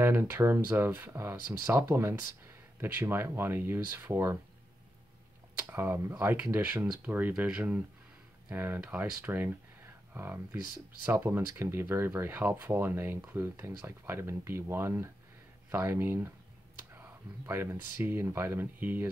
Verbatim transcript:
And in terms of uh, some supplements that you might want to use for um, eye conditions, blurry vision, and eye strain, um, these supplements can be very, very helpful, and they include things like vitamin B one, thiamine, um, vitamin C, and vitamin E